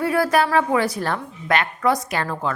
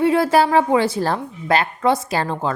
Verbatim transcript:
ভিডিওতে আমরা পড়েছিলাম ব্যাক ক্রস কেন করা